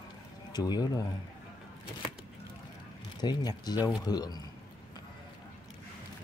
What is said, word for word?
chủ yếu là thấy nhạc dâu hưởng